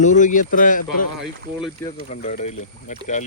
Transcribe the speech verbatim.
നൂറ് രൂപയ്ക്ക് എത്ര ഹൈ ക്വാളിറ്റി ഒക്കെ കണ്ടോ ഇടയില് മെറ്റാലിക്